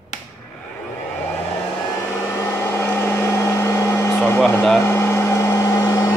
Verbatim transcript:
É só aguardar